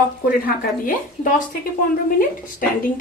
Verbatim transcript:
of করে ঢাকা দিয়ে দশ থেকে পনেরো মিনিট স্ট্যান্ডিং